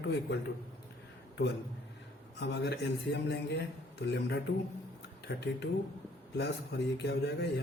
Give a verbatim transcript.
Two equal to twelve. अब अगर LCM लेंगे तो lambda two thirty two plus और ये क्या हो जाएगा